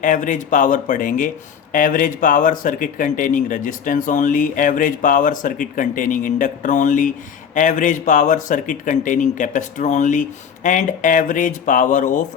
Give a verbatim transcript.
average power पढ़ेंगे, average power circuit containing resistance only, average power circuit containing inductor only, average power circuit containing capacitor only, and average power of